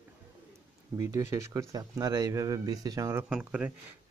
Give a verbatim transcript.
video শেষ করতে আপনারা এইভাবে বিচি সংরক্ষণ করে